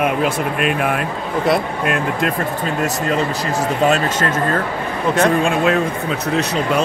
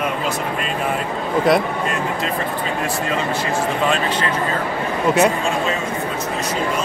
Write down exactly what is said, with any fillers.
Uh, we also have an A nine. Okay. And the difference between this and the other machines is the volume exchanger here. Okay. So we went away with from a traditional bell